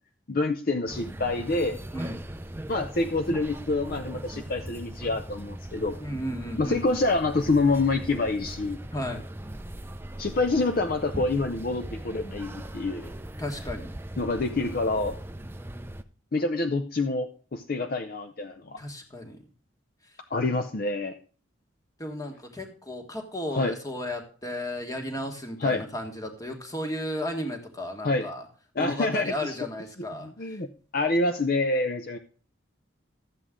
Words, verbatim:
分岐点の失敗で、はい、まあ、成功する道と、まあ、また失敗する道があると思うんですけど、うんうんうん、まあ、成功したらまたそのまま行けばいいし、はい、失敗してしまったらまたこう今に戻ってこればいいっていうのができるから、めちゃめちゃどっちも捨てがたいなみたいなのは確かにありますね。でもなんか結構過去でそうやってやり直すみたいな感じだと、はい、よくそういうアニメとかなんか物語あるじゃないですか。ありますね。めちゃめちゃ